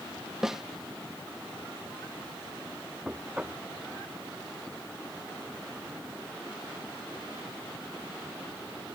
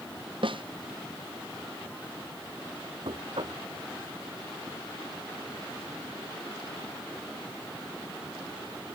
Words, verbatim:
(no speech)